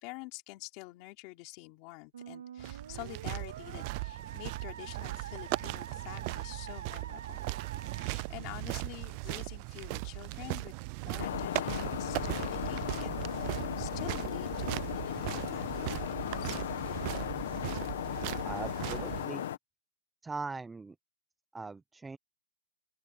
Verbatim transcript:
parents can still nurture the same warmth and solidarity that made traditional Filipino families so memorable. And honestly, raising fewer children with more attention and stability can still lead to a meaningful family life. Absolutely. Time uh, changed